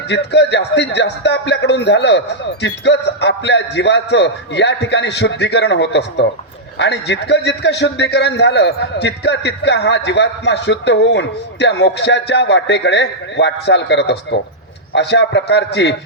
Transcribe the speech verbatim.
जितकं जास्तीत जास्त आपल्याकडून झालं तितकंच आपल्या जीवाचं या ठिकाणी शुद्धीकरण होत असतं आणि जितकं जितकं शुद्धीकरण झालं तितका तितका हा जीवात्मा शुद्ध होऊन त्या मोक्षाच्या वाटेकडे वाटचाल करत असतो. अशा प्रकारची